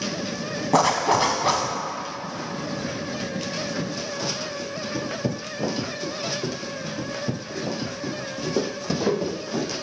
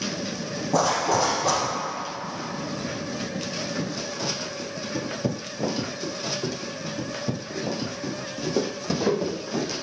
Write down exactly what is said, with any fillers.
(no speech)